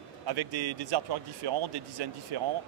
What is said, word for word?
avec des, des artworks différents, des designs différents.